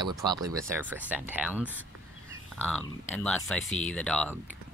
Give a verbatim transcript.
I would probably reserve for scent hounds, um, unless I see the dog